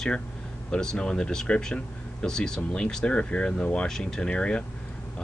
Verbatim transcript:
here, let us know in the description. You'll see some links there if you're in the Washington area.